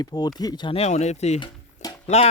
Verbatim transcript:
โพธิชาแนลใน เอฟ ซี ล่า